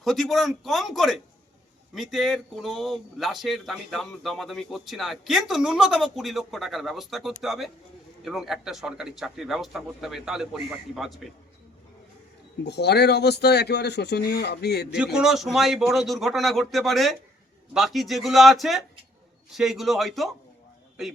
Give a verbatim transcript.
ক্ষতিপূরণ কম করে মৃতের কোনো লাশের দামি দাম দামাদামি করছি না, কিন্তু ন্যূনতম কুড়ি লক্ষ টাকার ব্যবস্থা করতে হবে এবং একটা সরকারি চাকরির ব্যবস্থা করতে হবে, তাহলে পরিবারটি বাঁচবে। ঘরের অবস্থা একেবারে শোচনীয়। আপনি যে কোনো সময় বড় দুর্ঘটনা ঘটতে পারে, বাকি যেগুলো আছে সেইগুলো হয়তো